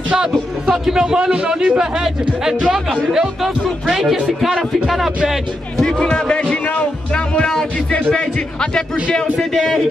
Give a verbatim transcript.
Só que meu mano, meu nível é red. É droga, eu danço break, esse cara fica na bad. Fico na bad não, na moral que cê pede. Até porque o C D R